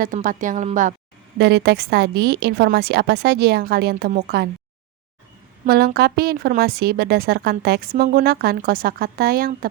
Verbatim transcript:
tempat yang lembab. Dari teks tadi, informasi apa saja yang kalian temukan? Melengkapi informasi berdasarkan teks menggunakan kosakata yang tepat.